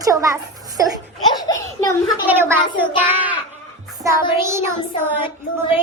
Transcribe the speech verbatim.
โชบาสุนมฮอกไกโดบาซูก้าสตรอเบอรี่นมสดบลูเบอรี่